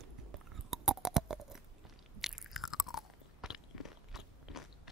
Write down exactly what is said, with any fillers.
(no speech)